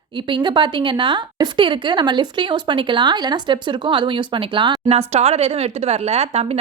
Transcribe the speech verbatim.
இப்போ இங்கே பார்த்தீங்கன்னா லிஃப்ட் இருக்குது, நம்ம லிஃப்ட்லையும் யூஸ் பண்ணிக்கலாம், இல்லைனா ஸ்டெப்ஸ் இருக்கும் அதுவும் யூஸ் பண்ணிக்கலாம். நான் ஸ்டாலர் எதுவும் எடுத்துகிட்டு வரல, தம்பி